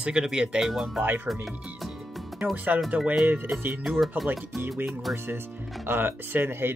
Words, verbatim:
This is going to be a day one buy for me, easy. Next out of the wave is the New Republic E-Wing versus uh, Sin Hayden.